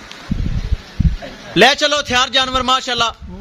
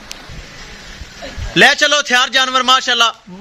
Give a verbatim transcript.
ਲੈ ਚਲੋ ਹਥਿਆਰ ਜਾਨਵਰ माशाल्लाह।